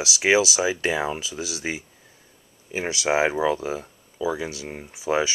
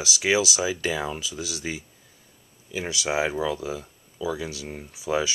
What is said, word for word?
a scale side down, so this is the inner side where all the organs and flesh